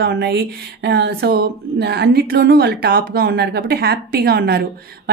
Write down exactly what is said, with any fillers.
ఉన్నాయి. సో అన్నిట్లోనూ వాళ్ళు టాప్గా ఉన్నారు కాబట్టి హ్యాపీగా ఉన్నారు.